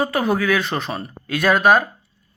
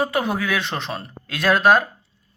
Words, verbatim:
স্বত্বভোগীদের শোষণ। ইজারাদার